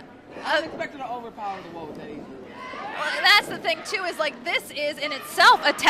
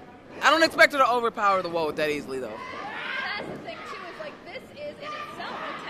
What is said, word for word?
I don't expect her to overpower the wall that easily, though. Well, that's the thing, too, is like this is in itself a